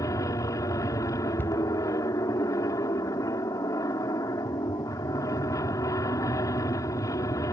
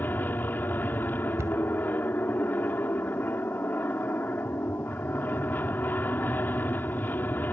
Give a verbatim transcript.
(no speech)